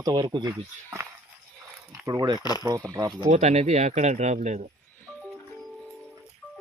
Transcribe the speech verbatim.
వరకు చూపించు. ఇప్పుడు కూడా ఎక్కడ పూత డ్రాప్ పూత అనేది ఎక్కడ డ్రాప్ లేదు.